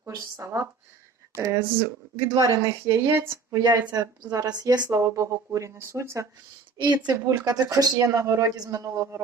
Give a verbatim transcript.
також салат з відварених яєць, бо яйця зараз є, слава Богу, курі несуться. І цибулька також є на городі з минулого року.